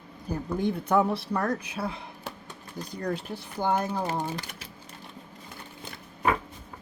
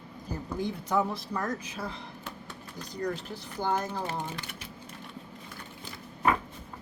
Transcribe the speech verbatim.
Can't believe it's almost March. Oh, this year is just flying along.